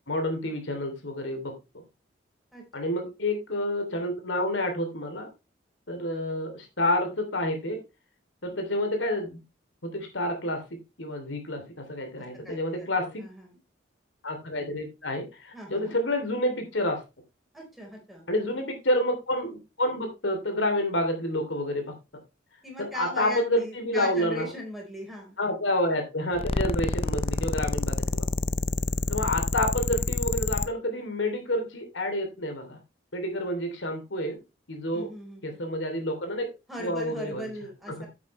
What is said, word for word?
Modern TV channels वगैरे बघतो. आणि अच्छा. मग एक अ, चॅनलचं नाव नाही आठवत मला. तर अ, स्टारचंच आहे ते. तर त्याच्यामध्ये काय बहुतेक स्टार क्लासिक किंवा झी क्लासिक असं काहीतरी आहे. असं तर त्याच्यामध्ये काहीतरी आहे. क्लासिक हां, हां. असं काहीतरी आहे. हां, हां, त्यामध्ये हां. सगळे जुने पिक्चर असतात. अच्छा, अच्छा. आणि जुने पिक्चर मग कोण कोण बघतं? तर ग्रामीण भागातली लोकं वगैरे बघतात. किंवा तर त्या आता आपण जर वयातली, टीव्ही त्या लावला ना जनरेशनमधली. हां. हां, त्या वयातली हां, त्या जनरेशनमधली किंवा ग्रामीण भागातली बघतात. तर मग आता आपण जर टीव्ही बघितला तर आपल्याला कधी मेडिकेअरची ॲड येत नाही बघा. मेडिकेअर म्हणजे एक शॅम्पू आहे, की जो हं, हं, हं. केसामध्ये आधी लोकांना नाही खिंचवा हर्बल, वगैरे हर्बल व्हायच्या. असा